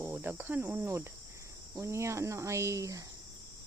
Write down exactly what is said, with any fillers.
Oh, daghan unod. Unya na ay